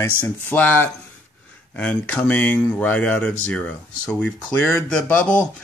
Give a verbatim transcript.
Nice and flat and coming right out of zero. So we've cleared the bubble.